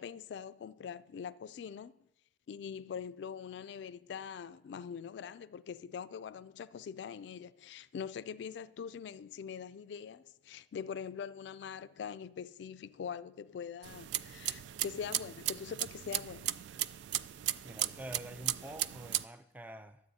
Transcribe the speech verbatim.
pensado comprar la cocina y, por ejemplo, una neverita más o menos grande, porque sí tengo que guardar muchas cositas en ella. No sé qué piensas tú, si me, si me das ideas de, por ejemplo, alguna marca en específico o algo que pueda, que sea buena, que tú sepas que sea buena. Mira, ahorita hay un poco de marca